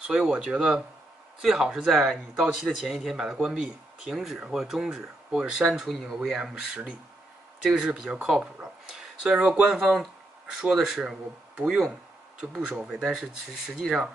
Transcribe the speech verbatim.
所以我觉得最好是在你到期的前一天把它关闭、停止或者终止或者删除你那个 V M 实例，这个是比较靠谱的。虽然说官方说的是我不用就不收费，但是其实实际上